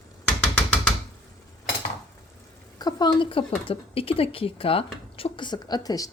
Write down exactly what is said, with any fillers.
Kapağını kapatıp iki dakika çok kısık ateşte